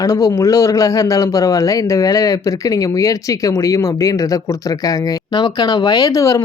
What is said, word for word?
அனுபவம் உள்ளவர்களாக இருந்தாலும் பரவாயில்ல, இந்த வேலைவாய்ப்பிற்கு நீங்கள் முயற்சிக்க முடியும் அப்படின்றத கொடுத்துருக்காங்க. நமக்கான வயது வரம்பு